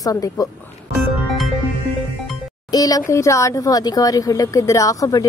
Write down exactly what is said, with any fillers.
சந்திப்பு. இலங்கை ராணுவ அதிகாரிகளுக்கு எதிராக